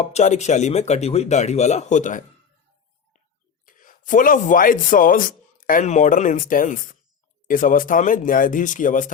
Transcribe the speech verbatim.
औपचारिक शैली में कटी हुई दाढ़ी वाला होता है। Full of wise सॉज and modern instance, इस अवस्था में न्यायाधीश की अवस्था